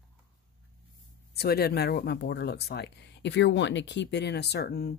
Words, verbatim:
So it doesn't matter what my border looks like. If you're wanting to keep it in a certain